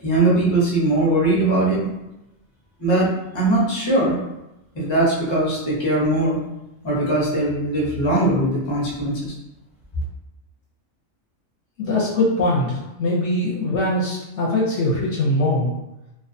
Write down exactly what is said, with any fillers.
Younger people seem more worried about it, but I'm not sure if that's because they care more or because they live longer with the consequences. That's good point. Maybe awareness affects your future more.